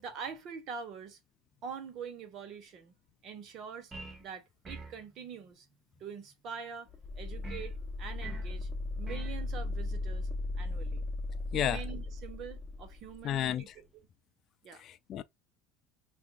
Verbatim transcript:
The Eiffel Tower's ongoing evolution ensures that it continues to inspire, educate, and engage millions of visitors annually, Yeah, remaining a symbol of human and creativity. Yeah.